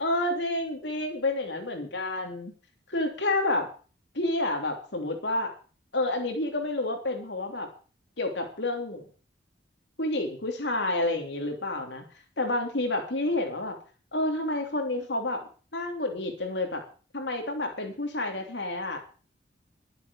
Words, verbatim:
เออจริงจริงเป็นอย่างนั้นเหมือนกันคือแค่แบบพี่อ่ะแบบสมมุติว่าเอออันนี้พี่ก็ไม่รู้ว่าเป็นเพราะว่าแบบเกี่ยวกับเรื่องผู้หญิงผู้ชายอะไรอย่างนี้หรือเปล่านะแต่บางทีแบบพี่เห็นว่าแบบเออทำไมคนนี้เขาแบบน่าหงุดหงิดจังเลยแบบทำไมต้องแบบเป็นผู้ชายแท้ๆอ่ะ